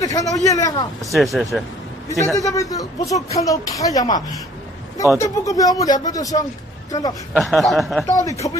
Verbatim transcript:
看到月亮啊！是是是，你看在这边不是看到太阳嘛？那这不够漂不两个就像看到，到底可不可以？